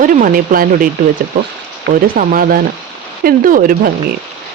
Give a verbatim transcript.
ഒരു money plant കൂടി ഇട്ട് വെച്ചപ്പോൾ ഒരു സമാധാനം, എന്തോ ഒരു ഭംഗി.